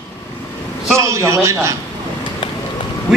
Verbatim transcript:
So, Yowena,